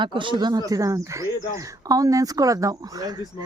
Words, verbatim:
ಆಕಾಶದ ಹತ್ತಿದಾನಂತೆ ಅವ್ನು ನೆನ್ಸ್ಕೊಳ್ಳೋದು ನಾವು.